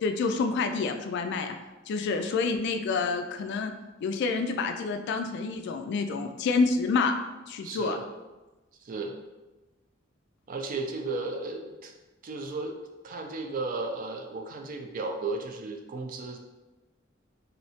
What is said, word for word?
对，就送快递啊，不是外卖呀、就是所以那个可能有些人就把这个当成一种那种兼职嘛去做。是，是，而且这个呃，就是说看这个呃，我看这个表格就是工资